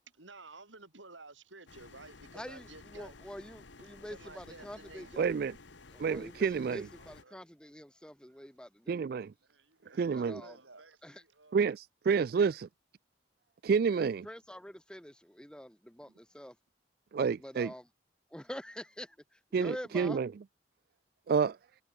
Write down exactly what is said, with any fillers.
No, I'm gonna pull out scripture, right? Because How you? I just well, well, you you basically about to contradict. Wait a minute, wait a minute, Kenny man. About to contradict himself is what he about to do. Kenny man, Kenny man. Um, Prince, Prince, listen. Kenny man. Prince already finished. He done debunked himself. Wait, but hey. um. Kenny, ahead, Kenny man. Uh,